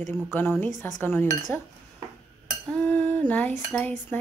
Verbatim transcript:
यदि मुख गनाउने सास गनाउने हुन्छ नाइस नाइस नाइस